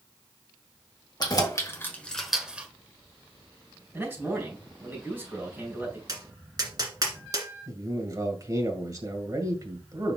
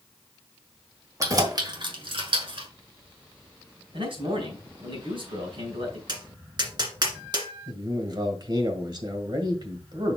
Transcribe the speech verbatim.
The next morning, when the goose girl came to let the... The human volcano is now ready to burst.